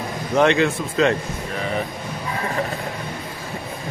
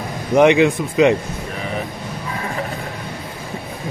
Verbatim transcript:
Like and subscribe. Yeah.